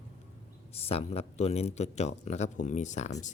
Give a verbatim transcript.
สำหรับตัวเน้นตัวเจาะนะครับผมมีสาม